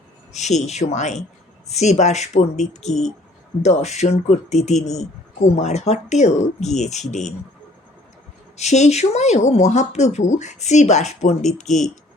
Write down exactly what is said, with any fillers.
সেই সময় শ্রীবাস পণ্ডিতকে দর্শন করতে তিনি কুমারহট্টেও গিয়েছিলেন। সেই সময়ও মহাপ্রভু শ্রীবাস পণ্ডিতকে